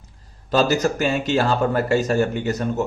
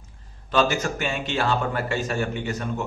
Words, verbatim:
तो आप देख सकते हैं कि यहाँ पर मैं कई सारी एप्लीकेशन को